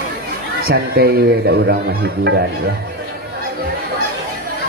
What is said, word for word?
santai ada orang mah hiburan ya.